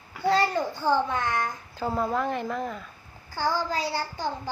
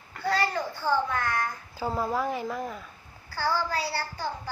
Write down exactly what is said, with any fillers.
เพื่อนหนูโทรมาโทรมาว่าไงมั่งอ่ะเขาเอาไปรับส่ง